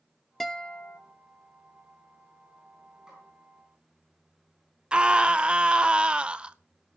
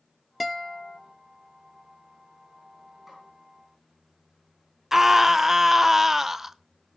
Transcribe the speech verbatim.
Ah!